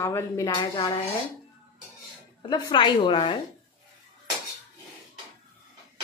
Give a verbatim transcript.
चावल मिलाया जा रहा है, मतलब फ्राई हो रहा है।